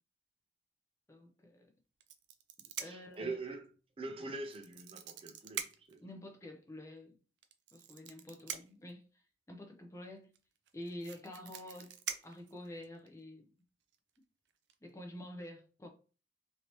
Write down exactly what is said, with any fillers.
Donc, heu, Et heu, le le le poulet, c'est du n'importe quel poulet, c'est n'importe quel poulet, tu peux trouver n'importe où, oui, n'importe quel poulet et les carottes, haricots verts et les condiments verts, quoi.